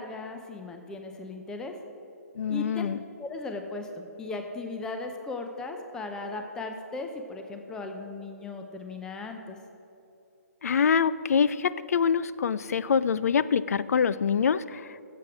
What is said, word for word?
si mantienes el interés. Y ten Mm. de repuesto y actividades cortas para adaptarte si, por ejemplo, algún niño termina antes. Ah, okey, fíjate qué buenos consejos, los voy a aplicar con los niños